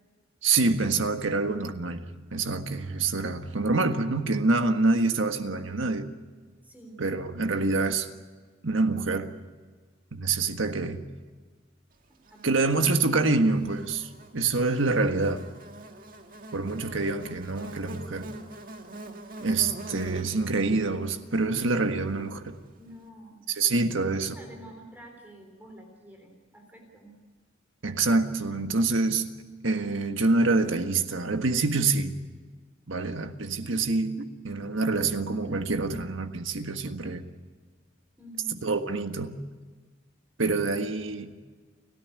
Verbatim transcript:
Sí, pensaba que era algo normal. Pensaba que esto era lo normal, pues, ¿no? Que na- nadie estaba haciendo daño a nadie. Sí, Pero en realidad es una mujer. Necesita que, que le demuestres tu cariño, pues. Eso es la realidad. Por mucho que digan que no, que la mujer este, es increída, o- pero esa es la realidad de una mujer. no. Necesita de eso. Necesita demostrar que vos la quieren. Afecto, ¿no? Exacto. Entonces, eh, yo no era detallista. Al principio sí, ¿vale? Al principio sí, en una relación como cualquier otra, ¿no? Al principio siempre está Ujú. todo bonito, pero de ahí